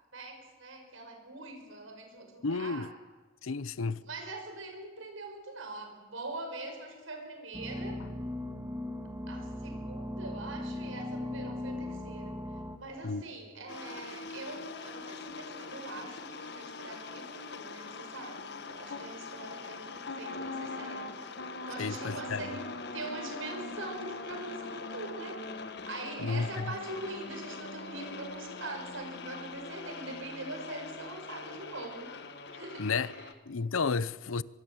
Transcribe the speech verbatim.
Max, né? Que ela é ruiva, ela vem de outro Hum, lugar. sim, sim. Mas essa daí não me prendeu muito, não. A boa mesmo, acho que foi a primeira. A segunda, eu acho, e essa do verão foi a terceira. Mas Hum. assim, é, eu, eu já tive, eu acho que eu já tive amores múltiplos, você sabe? Eu acho que esse foi uma coisa muito feita nessa série. Mostra Feito que pra você série. tem uma dimensão pra você de tudo, né? Aí, essa é a parte ruim da gente não ter um livro consultado, sabe? O que vai acontecer, tem que depender da série ser lançada de novo, né? Né? Então,